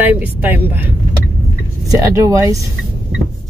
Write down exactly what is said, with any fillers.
Time is time ba? Kasi otherwise,